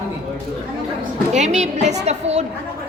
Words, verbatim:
Amy, bless the food.